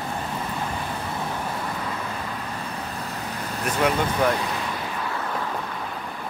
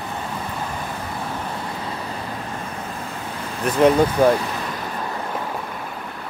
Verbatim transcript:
This is what it looks like.